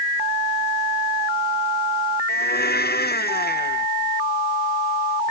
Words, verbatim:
(no speech)